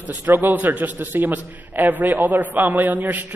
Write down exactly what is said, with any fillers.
The struggles are just the same as every other family on your street.